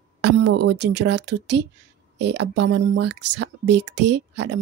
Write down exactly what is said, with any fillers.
amma wajjin jiraattutti abbaa manummaa beektee haadha